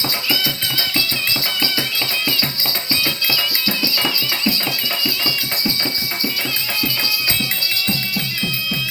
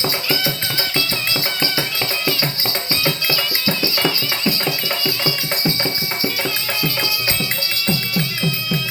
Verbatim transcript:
(no speech)